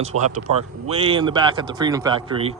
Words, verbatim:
We'll have to park way in the back at the Freedom Factory.